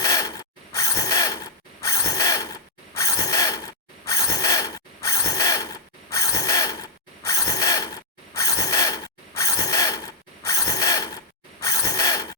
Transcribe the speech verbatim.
(no speech)